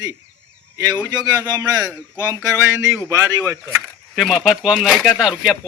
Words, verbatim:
એવું જો કે હમણાં કામ કરવા નહીં ઉભા રહી હોય તે મફત કામ નહીં કરતા રૂપિયા